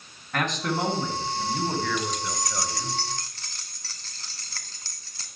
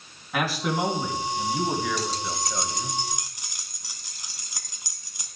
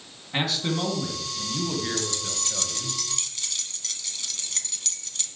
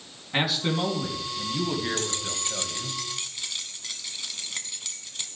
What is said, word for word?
Ask them only, and you will hear what they'll tell you.